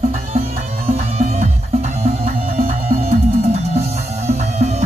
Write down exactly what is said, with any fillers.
(no speech)